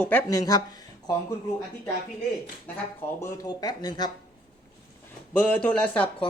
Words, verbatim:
แป๊บหนึ่งครับของคุณครูอธิกาพี่เล่นะครับขอเบอร์โทรแป๊บหนึ่งครับเบอร์โทรศัพท์ของ